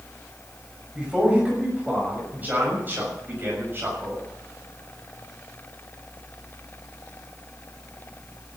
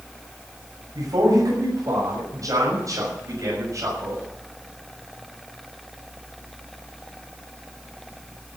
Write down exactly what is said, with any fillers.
Before he could reply, Johnny Chuck began to chuckle.